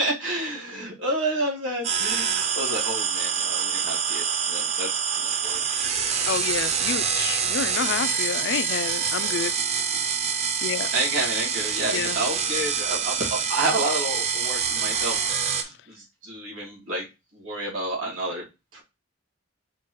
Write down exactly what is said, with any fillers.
Oh, I love that. I was like, oh man, no, I'm gonna have kids. No, that's not boring. Oh yeah, you you already know how I feel. I ain't having. I'm good. Yeah. I ain't having it good. Yeah, yeah. I was good. I, I, I have a lot of work myself to even like worry about another